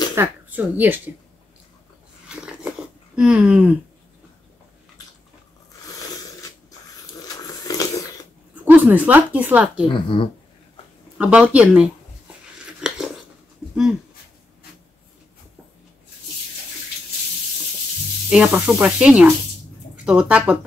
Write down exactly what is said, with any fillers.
Так, все, ешьте. М-м-м. Вкусный, сладкий, сладкий. Угу. Обалденный. М-м. Я прошу прощения, что вот так вот